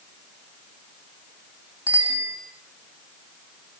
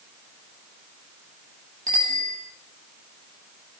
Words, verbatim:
(no speech)